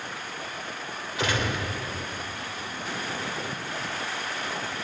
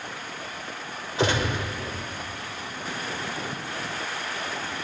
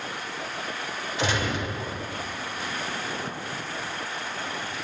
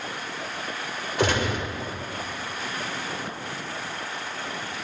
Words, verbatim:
(no speech)